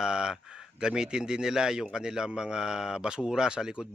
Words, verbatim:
uh, gamitin din nila yung kanilang mga basura sa likod